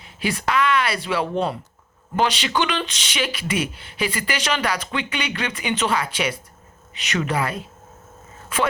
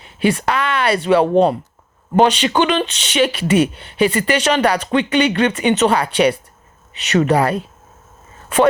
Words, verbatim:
His eyes were warm, but she couldn't shake the hesitation that quickly gripped into her chest. Should I? For